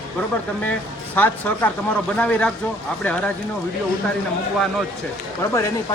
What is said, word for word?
બરોબર, તમે સાથ સહકાર તમારો બનાવી રાખજો. આપણે હરાજીનો વિડીયો ઉતારીને મૂકવાનો જ છે, બરોબર. એની